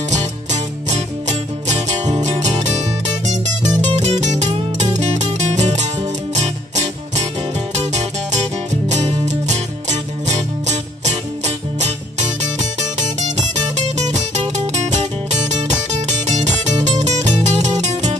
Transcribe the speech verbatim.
(no speech)